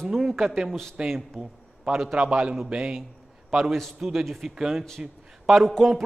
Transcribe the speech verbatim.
nunca temos tempo para o trabalho no bem, para o estudo edificante, para o compromisso